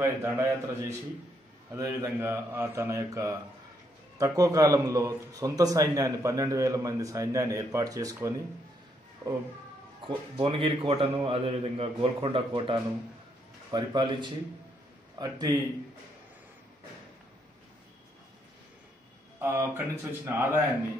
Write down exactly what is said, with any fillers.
దండయాత్ర చేసి అదేవిధంగా తన యొక్క తక్కువ కాలంలో సొంత సైన్యాన్ని పన్నెండు వేల మంది సైన్యాన్ని ఏర్పాటు చేసుకొని భువనగిరి కోటను అదేవిధంగా గోల్కొండ కోటను పరిపాలించి అట్టి అక్కడి నుంచి వచ్చిన ఆదాయాన్ని